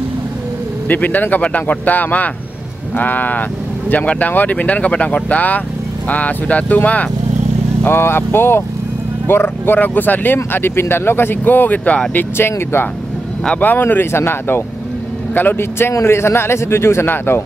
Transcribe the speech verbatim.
dipindahin ke Padang Kota mah. Ah, jam kadang oh dipindahin ke Padang Kota. Ah, sudah tuh mah. Oh, apa? Gor Gor Agus Salim ah, dipindahin lo ke Siko gitu ah, diceng gitu ah. Abah menurut sana tuh. Kalau diceng menurut sana, le setuju sana tuh.